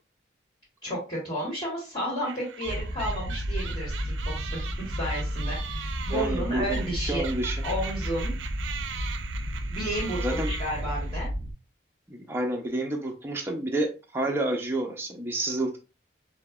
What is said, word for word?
Çok kötü olmuş ama sağlam pek bir yerin kalmamış diyebiliriz kickbox rakibin sayesinde. Burnun ön dişi, omzun, bileğin burkulmuş galiba bir de. Aynen, bileğimde burkulmuş da bir de hala acıyor orası. Bir sızıltı